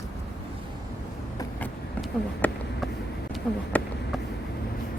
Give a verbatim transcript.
Allah. Allah.